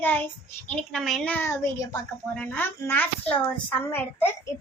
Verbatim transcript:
guys, இன்னைக்கு நம்ம என்ன வீடியோ பார்க்க போறோம்னா மேத்ஸ்ல ஒரு சம் எடுத்து